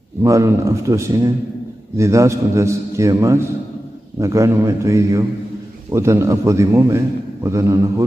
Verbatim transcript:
Μάλλον αυτός είναι διδάσκοντας και εμάς να κάνουμε το ίδιο όταν αποδημούμε, όταν αναχωρούμε